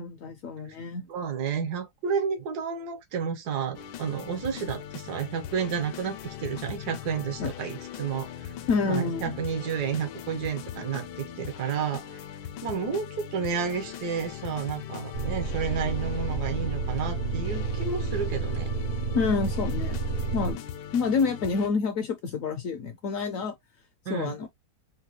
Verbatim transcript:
本当にそうね。まあね、ひゃくえんにこだわんなくてもさ、あのお寿司だってさひゃくえんじゃなくなってきてるじゃん。ひゃくえん寿司とか言いつつも、うんまあ、ひゃくにじゅうえんひゃくごじゅうえんとかになってきてるから、まあ、もうちょっと値上げしてさ、なんかねそれなりのものがいいのかなっていう気もするけどね。うんそうね。まあまあでもやっぱ日本のひゃくえんショップ素晴らしいよね。この間そう、うん、あの